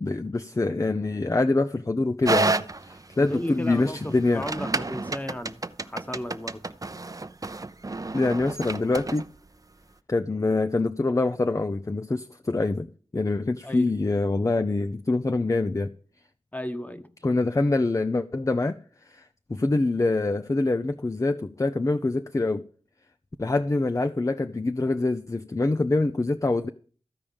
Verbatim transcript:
ب- بس يعني عادي بقى في الحضور وكده يعني، تلاقي قول لي الدكتور كده على بيمشي موقف الدنيا. عمرك ما تنساه يعني، حصل لك برضه. يعني مثلا دلوقتي كان كان دكتور والله محترم قوي، كان دكتور اسمه دكتور ايمن، يعني ما كانش ايوه فيه آه، والله يعني دكتور محترم جامد يعني. ايوه ايوه. كنا دخلنا المادة معاه، وفضل آه، فضل يعمل لنا كويزات وبتاع، كان بيعمل كويزات كتير قوي، لحد ما العيال كلها كانت بتجيب درجات زي الزفت، مع انه كان بيعمل كويزات تعودية